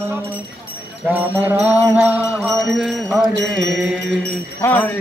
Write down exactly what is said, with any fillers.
Ram Ram Hare Hare Hare